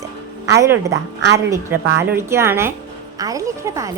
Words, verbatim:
അതിലോട്ട് ഇതാ അര ലിറ്റർ പാലൊഴിക്കുകയാണേ. അര ലിറ്റർ പാൽ